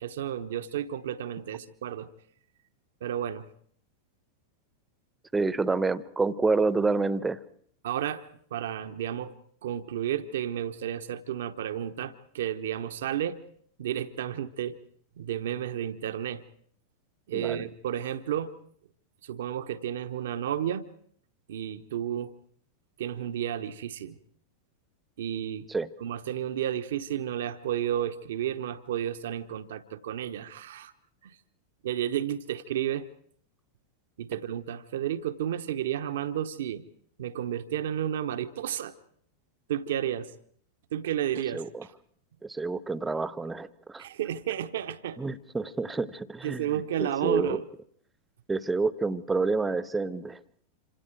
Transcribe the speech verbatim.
Eso yo estoy completamente de desacuerdo. Pero bueno, Sí, yo también, concuerdo totalmente. ahora para, digamos, concluirte, me gustaría hacerte una pregunta que, digamos, sale directamente de memes de internet. Dale. Eh, por ejemplo, supongamos que tienes una novia y tú tienes un día difícil. Y Sí. como has tenido un día difícil, no le has podido escribir, no has podido estar en contacto con ella. Y ella llega y te escribe y te pregunta, Federico, ¿tú me seguirías amando si me convirtiera en una mariposa? ¿Tú qué harías? ¿Tú qué le Que se, dirías? que se busque un trabajo en esto. Que se busque Que se laboro. busque, que se busque un problema decente.